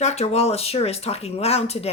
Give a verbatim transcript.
Doctor Wallace sure is talking loud today.